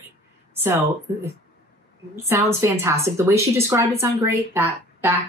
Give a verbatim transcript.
So it sounds fantastic. The way she described it sounded great. That back